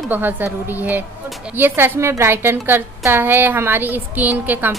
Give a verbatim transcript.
बहुत ज़रूरी है। ये सच में ब्राइटन करता है, हमारी स्किन के